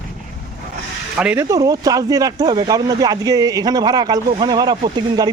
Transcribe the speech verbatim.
আর এদের তো রোজ চার্জ দিয়ে রাখতে হবে, কারণ যদি আজকে এখানে ভাড়া কালকে ওখানে ভাড়া প্রত্যেকদিন গাড়ি